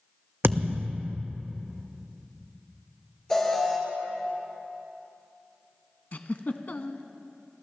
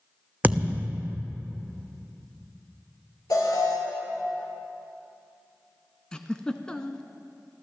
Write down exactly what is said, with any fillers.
(no speech)